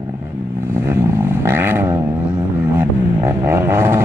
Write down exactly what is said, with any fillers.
(no speech)